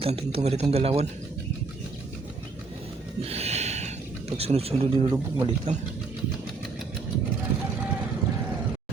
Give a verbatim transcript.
Tantong itong ganitong galawan. Pag sunod-sunod nilulubog, malit lang.